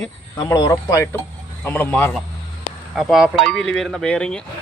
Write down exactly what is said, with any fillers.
നമ്മൾ ഉറപ്പായിട്ടും നമ്മൾ മാറണം. അപ്പോൾ ആ ഫ്ലൈ വീലിൽ വരുന്ന ബെയറിങ്